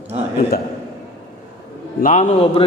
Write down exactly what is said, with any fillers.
ಅಂತ. ನಾನು ಒಬ್ಬರು